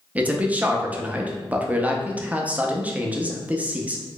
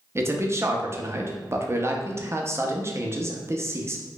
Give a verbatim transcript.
It's a bit sharper tonight, but we're likely to have sudden changes this season.